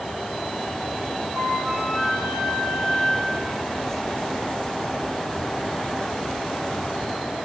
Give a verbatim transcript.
(no speech)